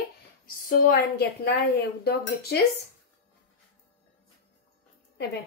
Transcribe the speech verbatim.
So, ein घेतला हे उदक which is